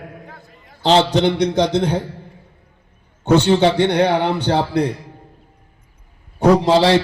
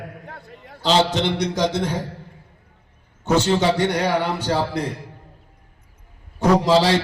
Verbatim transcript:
आज जन्मदिन का दिन है, खुशियों का दिन है। आराम से आपने खूब मालाएं